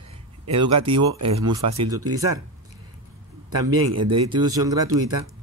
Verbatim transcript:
educativo es muy fácil de utilizar. También es de distribución gratuita